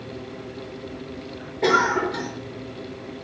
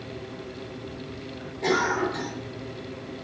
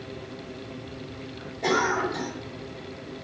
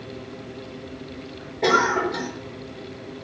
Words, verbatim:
(no speech)